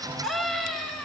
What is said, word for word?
(no speech)